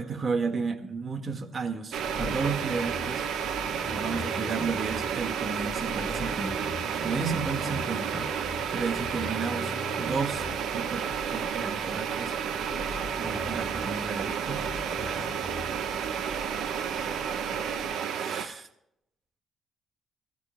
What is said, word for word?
Este juego ya tiene muchos años. A todos los clientes vamos a explicar lo que es el Comedia cincuenta cincuenta. Comedia cincuenta cincuenta quiere decir que eliminamos dos tipos que eran correctos para terminar el juego.